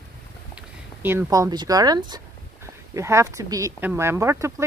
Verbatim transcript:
in Palm Beach Gardens. You have to be a member to play.